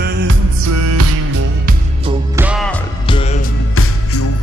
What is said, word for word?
anymore. Oh God.